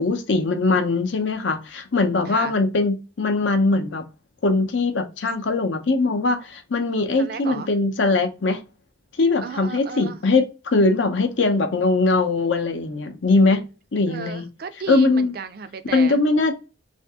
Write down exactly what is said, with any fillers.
โอ้สีมันมันใช่ไหมคะเหมือนแบบว่ามันค่ะเป็นมันมันเหมือนแบบคนที่แบบช่างเขาลงอ่ะพี่มองว่ามันมีไอ้สแน็คเหรอที่มันเป็นสแลกไหมที่แบเออบทำให้สีเออเออให้พื้นแบบให้เตียงแบบเงาเงาอะไรอย่างเงี้ยดีไหมหรือเอยังไงอก็ดีเออมันเหมือนกันค่ะไปแต่มันก็ไม่น่า